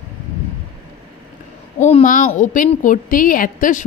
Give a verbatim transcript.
ও মা, ওপেন করতেই এত